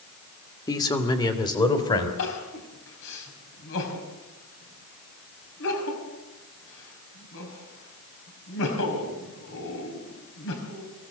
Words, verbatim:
He's so many of his little friends. No. No. No. No. No.